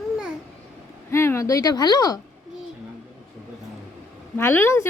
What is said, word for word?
হ্যাঁ মা দইটা ভালো ভালো লাগছে